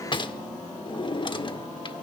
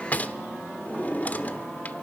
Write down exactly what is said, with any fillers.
(no speech)